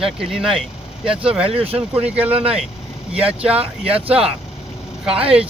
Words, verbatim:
केली नाही, याचं व्हॅल्युएशन कोणी केलं नाही. याच्या याचा काय